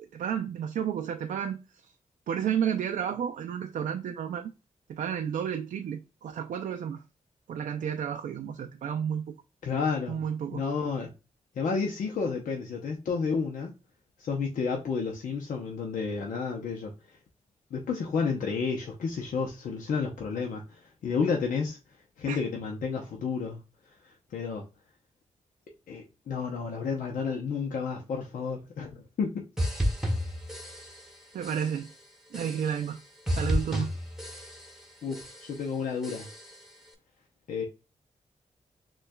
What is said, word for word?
te pagan demasiado poco, o sea, te pagan por esa misma cantidad de trabajo en un restaurante normal, te pagan el doble, el triple, o hasta cuatro veces más, por la cantidad de trabajo, digamos, o sea, te pagan muy poco. Claro. Muy poco. No, además diez hijos depende, si lo tenés todos de una, sos, viste, Apu de los Simpsons, en donde a nada, qué sé yo. Después se juegan entre ellos, qué sé yo, se solucionan los problemas, y de vuelta tenés gente que te mantenga a futuro, pero... Eh, no, no, la Brett McDonald nunca más, por favor. Me parece. Ya dije la misma. Sale un turno. Uf, yo tengo una dura. Eh,